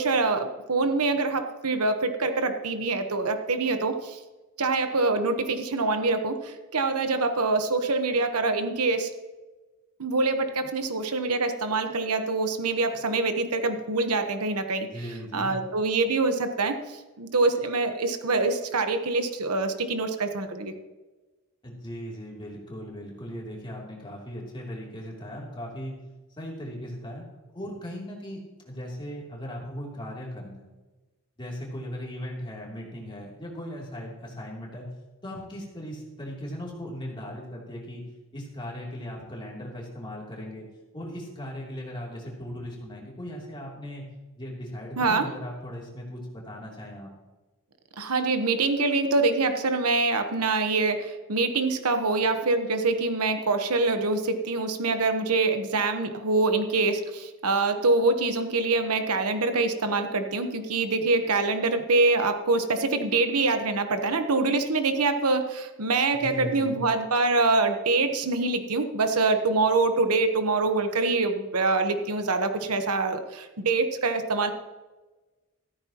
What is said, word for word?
श फ़ोन में अगर आप फि फिट कर कर रखती भी है तो रखते भी हैं तो, चाहे आप नोटिफ़िकेशन ऑन भी रखो, क्या होता है जब आप सोशल मीडिया कर इन केस भूले-भटके अपने सोशल मीडिया का इस्तेमाल कर लिया तो उसमें भी आप समय व्यतीत करके भूल जाते हैं कहीं न कहीं। अ, तो ये भी हो सकता है। तो इसलिए मैं इस व इस कार्य के लिए स्ट अ, स्टिकी नोट्स का इस्तेमाल करती थी। जी, जी। बिल्कुल, बिल्कुल। ये देखिए आपने काफ़ी अच्छे तरीके से बताया, काफ़ी सही तरीके से बताया और कहीं न कहीं जैसे अगर आपको कोई कार्य करना है, जैसे कोई अगर इवेंट है, मीटिंग है या कोई असाइ असाइनमेंट है, तो आप किस तरीस तरीके से ना उसको निर्धारित करती है कि इस कार्य के लिए आप कैलेंडर का इस्तेमाल करेंगे और इस कार्य के लिए अगर आप जैसे टू डू लिस्ट बनाएँगे, कोई ऐसे आपने ये डिसाइड करा है? हाँ। अगर आप थोड़ा इसमें कुछ बताना चाहें आप? हाँ जी, मीटिंग के लिए तो देखिए अक्सर मैं अपना ये मीटिंग्स का हो या फिर जैसे कि मैं कौशल जो सीखती हूँ उसमें अगर मुझे एग्ज़ाम हो इन केस अ, तो वो चीज़ों के लिए मैं कैलेंडर का इस्तेमाल करती हूँ क्योंकि देखिए कैलेंडर पे आपको स्पेसिफ़िक डेट भी याद रहना पड़ता है ना। टू डू लिस्ट में देखिए आप मैं क्या जी, करती हूँ जी। बहुत बार अ, डेट्स नहीं लिखती हूँ, बस टुमारो, टुडे, टुमारो बोलकर ही अ, लिखती हूँ, ज़्यादा कुछ ऐसा डेट्स का इस्तेमाल